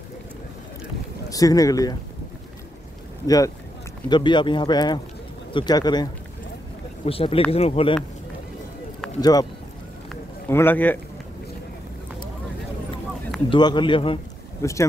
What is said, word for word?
सीखने के लिए। या जब भी आप यहाँ पे आएँ तो क्या करें, उस एप्लीकेशन को खोलें। जब आप उमरा के दुआ कर लिया हो उस टाइम